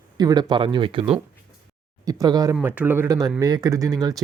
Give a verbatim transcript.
ഇവിടെ പറഞ്ഞു വയ്ക്കുന്നു. ഇപ്രകാരം മറ്റുള്ളവരുടെ നന്മയെ കരുതി നിങ്ങൾ